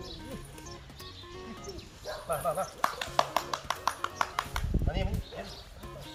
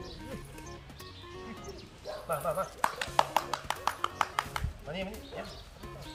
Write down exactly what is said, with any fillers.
มามามามานี่มานี่